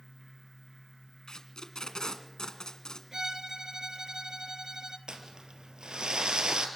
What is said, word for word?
(no speech)